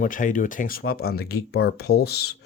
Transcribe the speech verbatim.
I'll tell you to do a tank swap on the Geek Bar Pulse